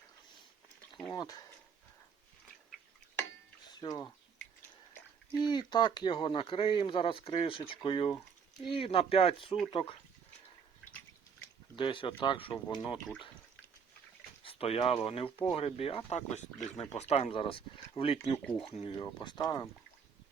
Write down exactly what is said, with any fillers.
От. Все. І так його накриємо зараз кришечкою. І на п'ять суток десь отак, щоб воно тут стояло не в погребі, а так ось десь ми поставимо зараз в літню кухню його поставимо.